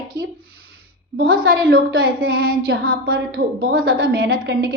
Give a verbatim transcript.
कि बहुत सारे लोग तो ऐसे हैं जहाँ पर बहुत ज़्यादा मेहनत करने के